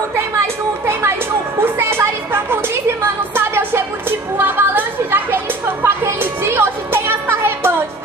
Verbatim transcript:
Tem mais um, tem mais um. O Cesares pra condizem, mano, sabe? Eu chego tipo avalanche, já que eles foram com aquele dia. Hoje tem as tarrebantes.